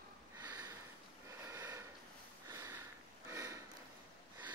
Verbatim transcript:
(no speech)